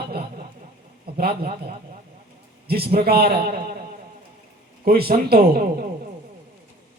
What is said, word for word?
अपराध होता है। जिस प्रकार कोई संत हो